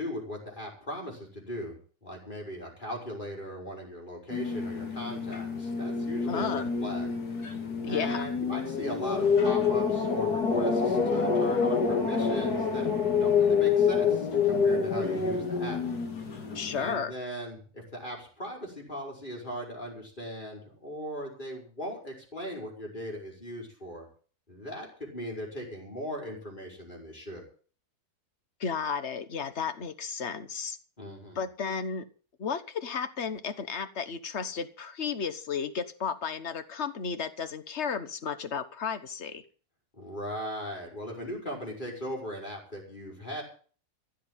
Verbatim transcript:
do with what the app promises to do, like maybe a calculator or one of your location or your contacts, that's usually uh, a red flag. Yeah. And you might see a lot of pop-ups or requests to turn on permissions that don't really make sense compared to how you use the app. Sure. And then if the app's privacy policy is hard to understand, or they won't explain what your data is used for, that could mean they're taking more information than they should. Got it. Yeah, that makes sense. Mm-hmm. But then what could happen if an app that you trusted previously gets bought by another company that doesn't care as much about privacy? Right. Well, if a new company takes over an app that you've had